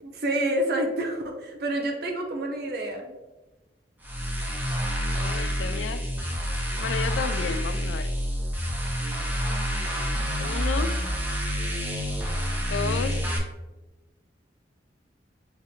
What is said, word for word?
Sí, exacto. Pero yo tengo como una idea. Sería... Bueno, yo también, vamos a ver. Uno, dos,